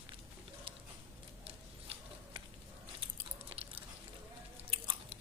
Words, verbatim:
(no speech)